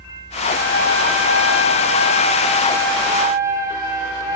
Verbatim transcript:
(no speech)